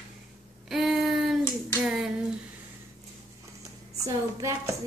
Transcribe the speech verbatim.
And then, so back to